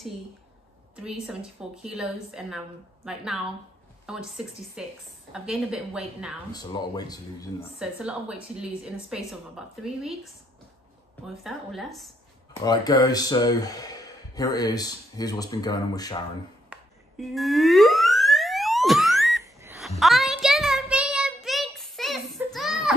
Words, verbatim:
seventy-three, seventy-four kilos, and I'm right now I went to sixty-six. I've gained a bit of weight now. It's a lot of weight to lose, isn't it? So it's a lot of weight to lose in a space of about three weeks, or if that, or less. All right, guys, so here it is. Here's what's been going on with Sharon. I'm gonna be a big sister!